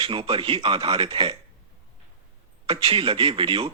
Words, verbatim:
प्रश्नों पर ही आधारित है। अच्छी लगे वीडियो